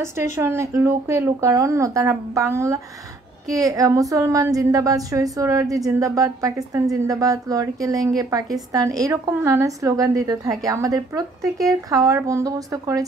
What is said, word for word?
Station লুকে লুকারণ্য তারা বাংলাকে মুসলমান জিন্দাবাদ, শহীদ সোহরাওয়ার্দী জিন্দাবাদ, পাকিস্তান জিন্দাবাদ, লড়কে লেঙ্গে পাকিস্তান, এইরকম নানা স্লোগান দিতে থাকে। আমাদের প্রত্যেকের খাওয়ার বন্দোবস্ত করেছে